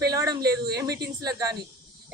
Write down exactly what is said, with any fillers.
పిలవడం లేదు ఏ మీటింగ్స్లకు కానీ.